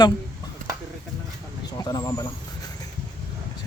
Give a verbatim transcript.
Suota naman ba lang.